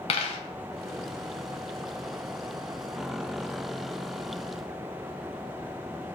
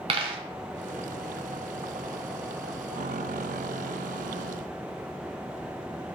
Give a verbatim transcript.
(no speech)